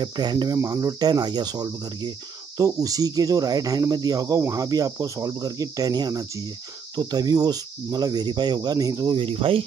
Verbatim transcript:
left hand में मान लो ten आ गया सॉल्व करके, तो उसी के जो राइट हैंड में दिया होगा वहाँ भी आपको सॉल्व करके टेन ही आना चाहिए, तो तभी वो मतलब वेरीफाई होगा, नहीं तो वो वेरीफाई